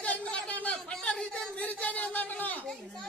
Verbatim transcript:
Mirza